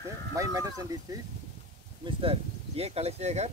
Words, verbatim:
My medicine is Mister A. Kalasekhar,